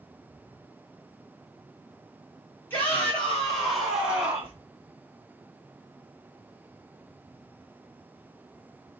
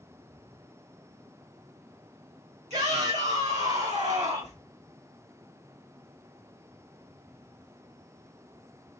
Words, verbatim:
Get off!